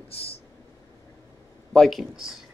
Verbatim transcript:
Vikings.